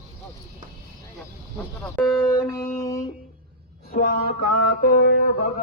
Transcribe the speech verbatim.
स्वाकातो भग